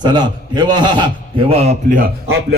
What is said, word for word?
चला ठेवा ठेवा आपल्या आपल्या